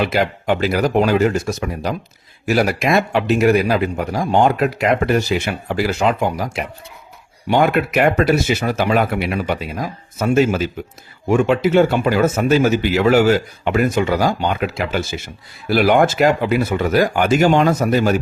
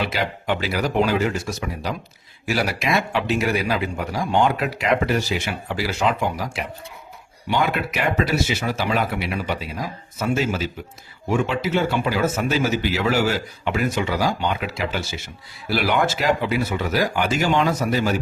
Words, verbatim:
Gap அப்படிங்கிறத போன video discuss பண்ணியிருந்தோம். இதில் அந்த கேப் அப்படிங்கிறது என்ன அப்படின்னு பார்த்தீங்கன்னா மார்க்கெட் கேபிட்டலைசேஷன் அப்படிங்கிற ஷார்ட் ஃபார்ம் தான் கேப். மார்க்கெட் கேபிட்டலைசேஷனோட தமிழாக்கம் என்னன்னு பார்த்தீங்கன்னா சந்தை மதிப்பு. ஒரு பர்டிகுலர் கம்பெனியோட சந்தை மதிப்பு எவ்வளவு அப்படின்னு சொல்றதா மார்க்கெட் கேபிட்டலைசேஷன். இதில் லார்ஜ் கேப் அப்படின்னு சொல்றது அதிகமான சந்தை மதிப்பு